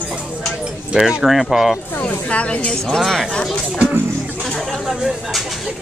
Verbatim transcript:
There's Grandpa. He's having his. All right.